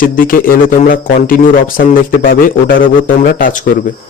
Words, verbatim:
দিকে এলে তোমরা কন্টিনিউর অপশন দেখতে পাবে, ওটার উপর তোমরা টাচ করবে।